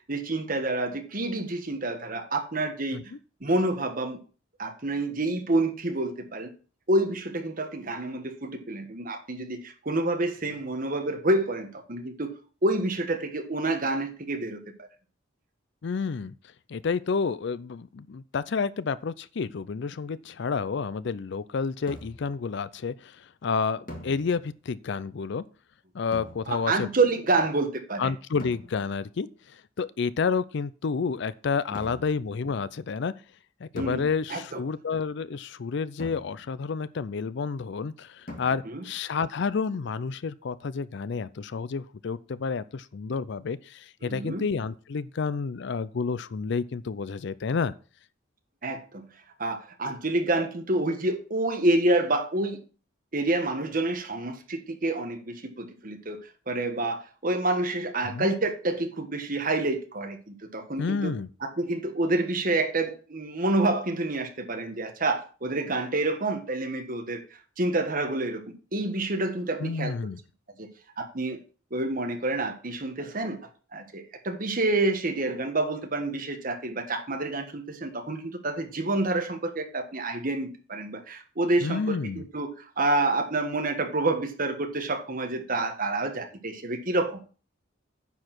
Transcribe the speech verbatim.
যে চিন্তাধারা যে ক্রিয়েটিভ যে চিন্তাধারা আপনার যেই হু, হু। মনোভাব বাম আপনি যেই পন্থী বলতে পারেন, ওই বিষয়টা কিন্তু আপনি গানের মধ্যে ফুটে তুলেন এবং আপনি যদি কোনভাবে সেম মনোভাবের হয়ে পড়েন তখন কিন্তু ওই বিষয়টা থেকে ওনার গানের থেকে বেরোতে পারেন। হুম, এটাই তো অ ব তাছাড়া আরেকটা ব্যাপার হচ্ছে কি রবীন্দ্রসঙ্গীত ছাড়াও আমাদের লোকাল যে ই গানগুলা আছে, আ এরিয়া ভিত্তিক গানগুলো আ আ কোথাও আছে আঞ্চলিক গান বলতে পারেন। আঞ্চলিক গান আরকি। তো এটারও কিন্তু একটা আলাদাই মহিমা আছে, তাই না? হুম, একেবারে একদম। সুর তার সুরের যে অসাধারণ একটা মেলবন্ধন আর হুম। সাধারণ মানুষের কথা যে গানে এত সহজে ফুটে উঠতে পারে এত সুন্দরভাবে, এটা হুম, হুম। কিন্তু এই আঞ্চলিক গান আ গুলো শুনলেই কিন্তু বোঝা যায়, তাই না? একদম। আ আঞ্চলিক গান কিন্তু ওই যে ওই এরিয়ার বা ওই এরিয়ার মানুষজনের সংস্কৃতিকে অনেক বেশি প্রতিফলিত করে বা ওই মানুষের আ হুম। কালচারটাকে খুব বেশি হাইলাইট করে কিন্তু। তখন কিন্তু হুম। আপনি কিন্তু ওদের বিষয়ে একটা উম মনোভাব কিন্তু নিয়ে আসতে পারেন যে, আচ্ছা ওদের গানটা এরকম তাইলে মেবি ওদের চিন্তাধারাগুলো এরকম। এই বিষয়টা কিন্তু আপনি খেয়াল হুম। করেছেন না যে আপনি ওই মনে করেন আপনি শুনতেছেন আ যে একটা বিশেষ এরিয়ার গান বা বলতে পারেন বিশেষ জাতির বা চাকমাদের গান শুনতেছেন, তখন কিন্তু তাদের জীবনধারা সম্পর্কে একটা আপনি আইডিয়া নিতে পারেন বা ওদের সম্পর্কে হুম। কিন্তু আ আপনার মনে একটা প্রভাব বিস্তার করতে সক্ষম হয় যে তা তারাও জাতিটা হিসেবে কিরকম?